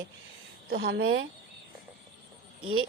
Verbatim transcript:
तो हमें ये